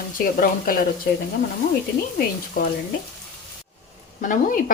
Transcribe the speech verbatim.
మంచిగా brown colour వచ్చే విధంగా మనము వీటిని వేయించుకోవాలండి. మనము ఈ